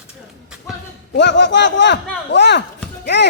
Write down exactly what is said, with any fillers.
Kuha, kuha, kuha, kuha! Kuha! Okay!